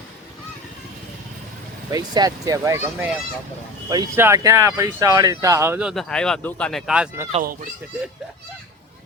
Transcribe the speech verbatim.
પૈસા જ છે ભાઈ, ગમે એમ વાપરવા. પૈસા ક્યાં, પૈસા વાળી તા હવે જો આવ્યા દુકાને કાચ નખાવવો પડશે.